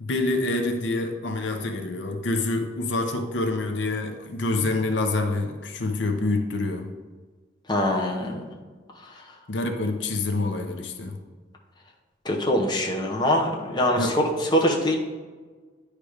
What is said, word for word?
Beli eğri diye ameliyata giriyor. Gözü uzağı çok görmüyor diye gözlerini lazerle küçültüyor, büyüttürüyor. Ha, Garip garip çizdirme olayları işte. kötü olmuş ya. Ama yani Ya sigorta, sigortacı değil.